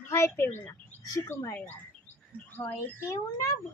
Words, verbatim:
ভয় পেও না সুকুমার রায়, ভয় পেও না